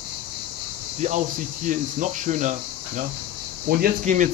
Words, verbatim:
Die Aussicht hier ist noch schöner. Ja. Und jetzt gehen wir